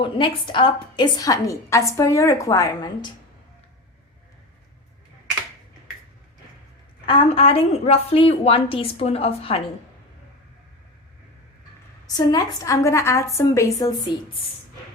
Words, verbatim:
Next up is honey, as per your requirement. I'm adding roughly one teaspoon of honey. So next I'm gonna add some basil seeds.